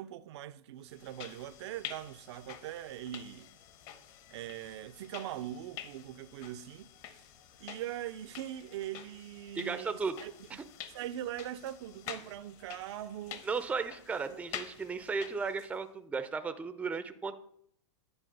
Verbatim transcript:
um pouco mais do que você trabalhou, até dá no saco, até ele é, fica maluco ou qualquer coisa assim. E aí ele... E gasta tudo. Sai de lá e gasta tudo. Comprar um carro... Não só isso, cara. Tem gente que nem saía de lá e gastava tudo. Gastava tudo durante o ponto...